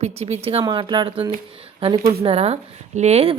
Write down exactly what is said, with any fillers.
పిచ్చి పిచ్చిగా మాట్లాడుతుంది అనుకుంటున్నారా? లేదు